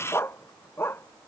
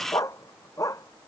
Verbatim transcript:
(no speech)